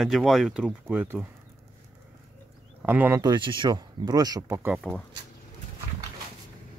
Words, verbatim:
Надеваю трубку эту. А ну, Анатолич, еще брось, чтобы покапало.